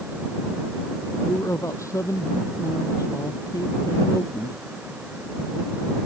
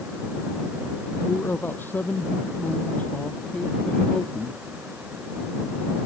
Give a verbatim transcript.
We were about seven miles off Cape San Roque.